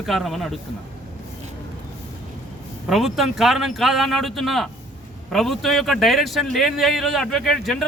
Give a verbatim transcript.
కారణమని అడుగుతున్నా. ప్రభుత్వం కారణం కాదా అని అడుగుతున్నా. ప్రభుత్వం యొక్క డైరెక్షన్ లేనిదే ఈరోజు అడ్వకేట్ జనరల్